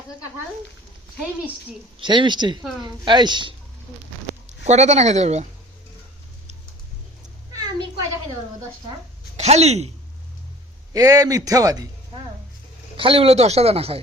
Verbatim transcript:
কাঁঠাল সেই মিষ্টি সেই মিষ্টি আইস কটা দানা খেতে পারবা আমি কয়টা খেতে পারবো দশটা খালি এ মিথ্যাবাদী খালি বলে দশটা দানা খায়